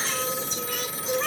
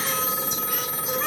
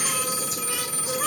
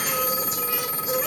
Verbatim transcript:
(no speech)